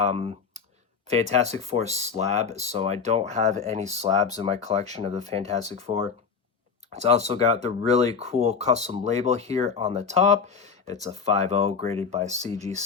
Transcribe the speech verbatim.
um, Fantastic Four slab, so I don't have any slabs in my collection of the Fantastic Four. It's also got the really cool custom label here on the top. It's a five oh graded by C G